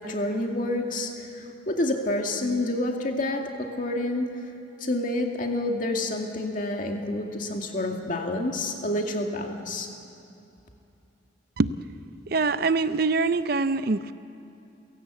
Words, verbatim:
journey works. What does a person do after that, according to myth? I know there's something that includes some sort of balance, a literal balance. Yeah, I mean, the journey can